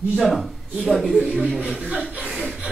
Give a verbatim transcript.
이잖아. 일 더하기 일.